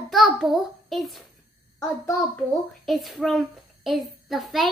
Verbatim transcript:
double is a double is from is the face.